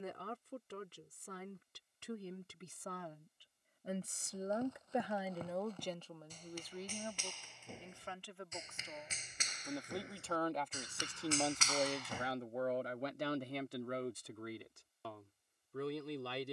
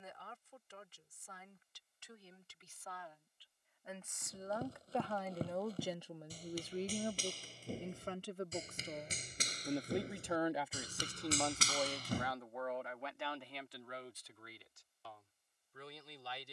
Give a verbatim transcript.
The out-foot Dodger signed to him to be silent and slunk behind an old gentleman who was reading a book in front of a bookstore. When the fleet returned after its sixteen-month voyage around the world, I went down to Hampton Roads to greet it. Brilliantly lighted